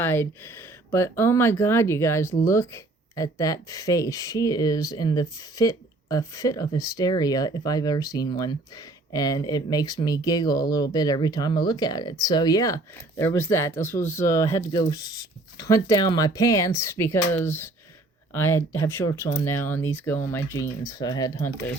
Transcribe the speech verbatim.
But oh my God, you guys, look at that face. She is in the fit, a fit of hysteria if I've ever seen one. And it makes me giggle a little bit every time I look at it. So yeah, there was that. This was, uh, I had to go hunt down my pants because I have shorts on now and these go on my jeans. So I had to hunt those